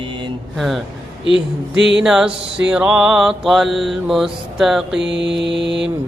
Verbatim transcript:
اهدنا الصراط المستقيم